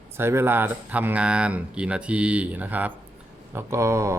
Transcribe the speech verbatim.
ใช้เวลาทำงานกี่นาทีนะครับแล้วก็